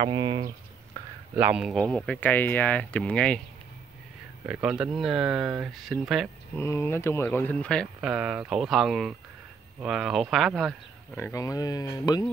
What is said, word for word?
trong lòng của một cái cây chùm ngay. Rồi con tính uh, xin phép, nói chung là con xin phép uh, thổ thần và hộ pháp thôi, rồi con mới bứng